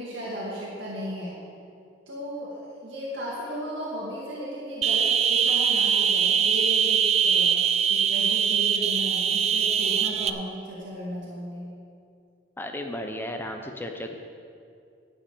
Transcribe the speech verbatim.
शायद आवश्यकता नहीं है। तो ये काफ़ी लोगों का हॉबीज़ है लेकिन ये गलत दिशा में ना ले जाए। ये मेरी एक अ, एक ऐसी चीज़ है जो मैं इस पे सोचना चाहूँगी, चर्चा करना चाहूँगी। अरे बढ़िया है, आराम से चर्चा